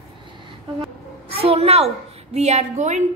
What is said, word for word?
So now we are going